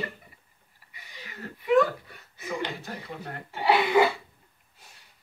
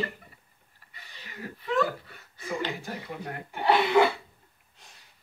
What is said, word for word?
So anticlimactic.